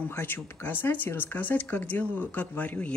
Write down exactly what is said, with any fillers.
Вам хочу показать и рассказать, как делаю, как варю я.